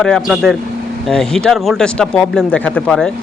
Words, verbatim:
আপনাদের হিটার ভোল্টেজটা প্রবলেম দেখাতে পারে।